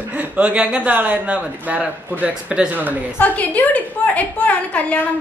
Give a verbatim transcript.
Okay, I'm going to have a expectation on the list. Okay, dude,